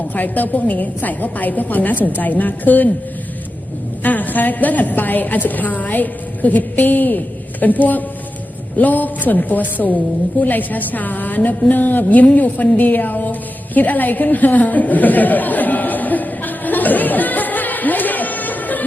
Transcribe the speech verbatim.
ของคาแรคเตอร์พวกนี้ใส่เข้าไปเพื่อความน่าสนใจมากขึ้นอ่ะคาแรคเตอร์ถัดไปอันสุดท้ายคือฮิปปี้เป็นพวกโลกส่วนตัวสูงพูดอะไรช้าๆเนิบๆยิ้มอยู่คนเดียวคิดอะไรขึ้นมา